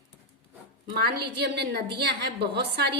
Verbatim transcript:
मान लीजिए हमने नदियां हैं बहुत सारी